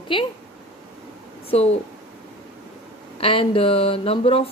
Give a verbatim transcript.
Okay, so and uh, number of